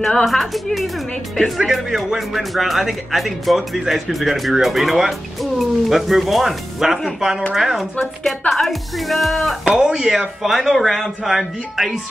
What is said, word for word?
No, how could you even make fake This is gonna be a win-win round. I think I think both of these ice creams are gonna be real, but you know what? Ooh. Let's move on. Last okay. and final round. Let's get the ice cream out. Oh yeah, final round time. The ice